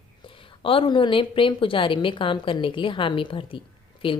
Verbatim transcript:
और उन्होंने प्रेम पुजारी में काम करने के लिए हामी भर दी। फिल्म